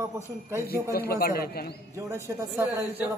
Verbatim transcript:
पासून काहीच लोकांनी जेवढ्या शेतात सापडायला